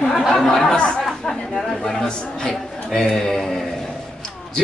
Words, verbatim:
あります。あります。はい。えー